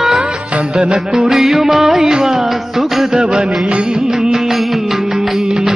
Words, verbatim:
ചന്ദനക്കുറിയുമായി വാ സുഹൃതവനിയിൽ